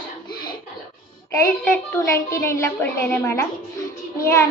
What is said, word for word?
काही set to ninety नाईनला पडलेलं आहे मला. मी